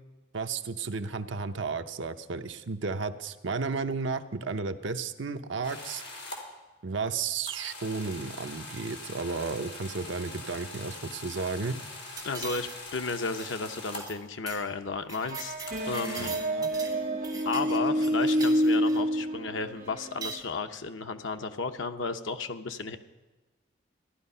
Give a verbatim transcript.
was du zu den Hunter x Hunter Arcs sagst, weil ich finde, der hat meiner Meinung nach mit einer der besten Arcs, was Schonen angeht. Aber du kannst ja deine Gedanken erstmal zu sagen. Also ich bin mir sehr sicher, dass du damit den Chimera Ender meinst. Ähm, aber vielleicht kannst du mir ja nochmal auf die Sprünge helfen, was alles für Arcs in Hunter x Hunter vorkam, weil es doch schon ein bisschen